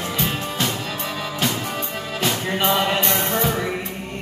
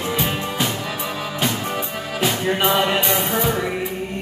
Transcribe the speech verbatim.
If you're not in a hurry,